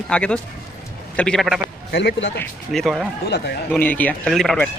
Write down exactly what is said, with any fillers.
आगे दोस्त चल पीछे बैठ फटाफट। हेलमेट तो लाता, ये तो आया दो लाता यार, दो नहीं किया। चल जल्दी फटाफट बैठ।